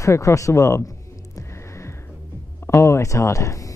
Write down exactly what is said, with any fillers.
across the world. Oh, it's hard.